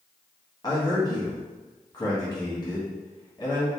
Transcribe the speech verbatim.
"I heard you," cried the katydid, "and I'm